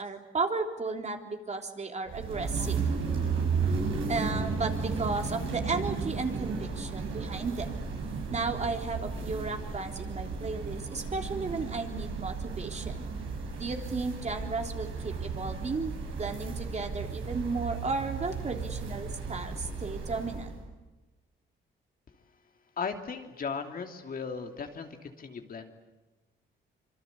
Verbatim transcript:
are powerful not because they are aggressive, uh, but because of the energy and conviction behind them. Now I have a few rock bands in my playlist, especially when I need motivation. Do you think genres will keep evolving, blending together even more, or will traditional styles stay dominant? I think genres will definitely continue blend,